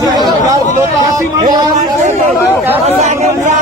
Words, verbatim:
है।